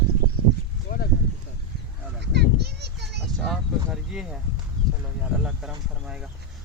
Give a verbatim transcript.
अच्छा आपका घर ये है, चलो यार अल्लाह करम फरमाएगा।